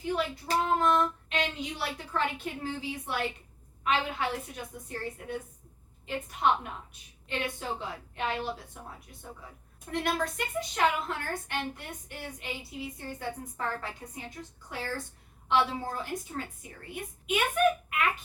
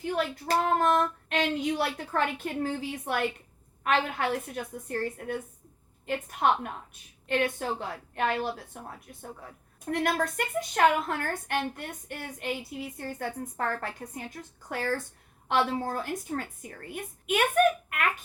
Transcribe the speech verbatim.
If you like drama and you like the Karate Kid movies, like, I would highly suggest this series. It is, it's top notch. It is so good. I love it so much. It's so good. And then number six is Shadowhunters, and this is a T V series that's inspired by Cassandra Clare's uh, The Mortal Instruments series. Is it accurate?